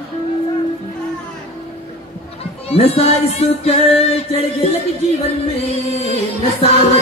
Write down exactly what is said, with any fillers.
नशा इस जीवन में नशा